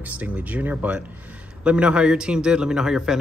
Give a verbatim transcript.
Stingley Junior But let me know how your team did. Let me know how your fan